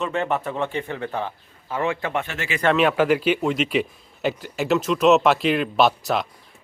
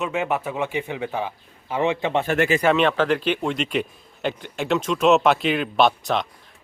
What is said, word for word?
করবে, বাচ্চাগুলো খেয়ে ফেলবে তারা। আরও একটা বাসা দেখেছি আমি আপনাদেরকে, ওইদিকে একদম ছোটো পাখির বাচ্চা,